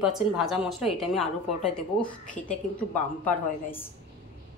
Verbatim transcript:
পাচ্ছেন ভাজা মশলা, এটা আমি আলু পরোটায় দেবো। খেতে কিন্তু বাম্পার হয় গাইস।